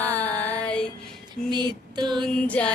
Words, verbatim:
Mrityunjay.